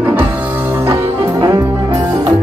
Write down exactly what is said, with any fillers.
(no speech)